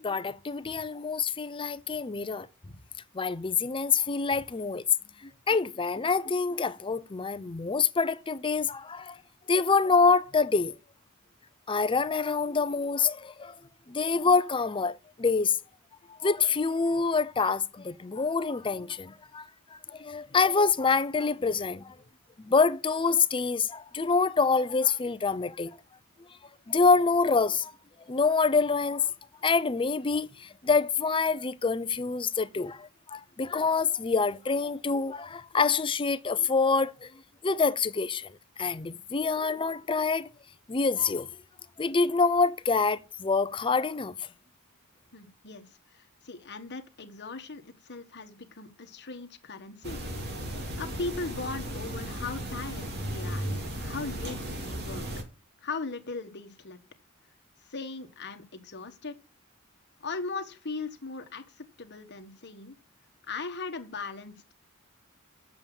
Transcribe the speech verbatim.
Productivity almost feel like a mirror, while busyness feel like noise. And when I think about my most productive days, they were not the day I run around the most. They were calmer days with fewer tasks but more intention. I was mentally present, but those days do not always feel dramatic. There are no rush, no adolescence, and maybe that's why we confuse the two. Because we are trained to associate effort with execution, and if we are not tried, we assume we did not get work hard enough. Hmm, yes. See, and that exhaustion itself has become a strange currency. Uh, people bond over how tired they are, how late they work, how little they slept. Saying I'm exhausted almost feels more acceptable than saying I had a balanced